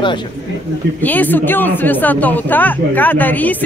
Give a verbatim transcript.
Jei sukils visa tauta, ką darysi?